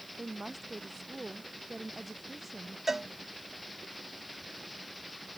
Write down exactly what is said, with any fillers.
They must go to school, get an education.